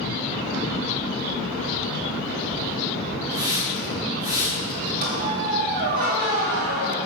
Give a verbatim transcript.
(no speech)